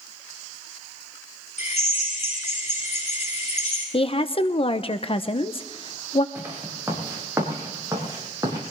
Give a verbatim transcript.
He has some larger cousins. What?